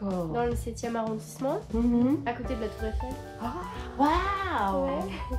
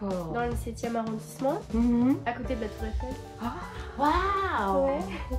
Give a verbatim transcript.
oh. dans le septième arrondissement, mm-hmm. à côté de la Tour Eiffel. Oh. Waouh. Ouais.